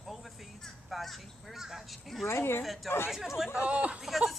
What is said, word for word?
overfeeds Bachi. Where is Bachi? Right here. Overfed dog. Oh. Because it's